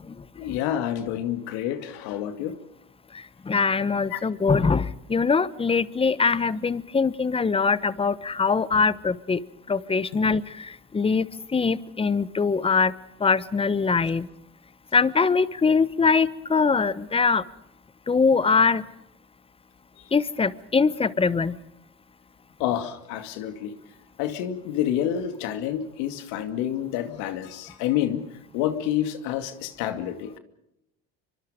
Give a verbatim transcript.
Yeah, I'm doing great. How about you? Yeah, I'm also good. You know, lately I have been thinking a lot about how our prof- professional lives seep into our personal lives. Sometimes it feels like uh, the two are insep- inseparable. Oh, absolutely. I think the real challenge is finding that balance. I mean, work gives us stability